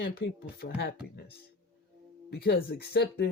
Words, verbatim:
people for happiness, because accepting